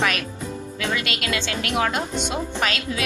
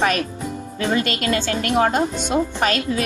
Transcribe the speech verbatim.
five. We will take in ascending order. So five we